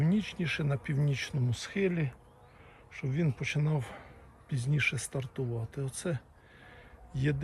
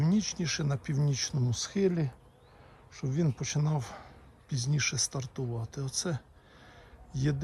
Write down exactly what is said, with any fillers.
Північніше на північному схилі, щоб він починав пізніше стартувати. Оце єдине.